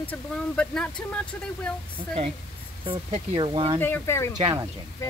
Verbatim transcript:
to bloom, but not too much or they wilt. So okay. So a pickier one. They are very challenging. Very